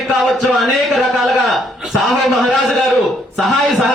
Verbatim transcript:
కావచ్చు అనేక రకాలుగా సాహో మహారాజు గారు సహాయ